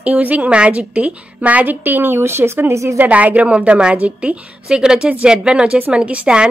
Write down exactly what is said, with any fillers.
using magic tea. Magic tea ni use cheskoni. This is the diagram of the magic tea. So ikkada vachesi Z one vachesi manaki stand